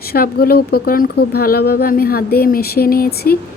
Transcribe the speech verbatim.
সবগুলো উপকরণ খুব ভালোভাবে আমি হাত দিয়ে মিশিয়ে নিয়েছি।